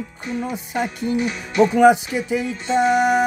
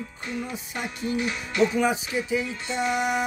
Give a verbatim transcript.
僕の先に僕がつけていた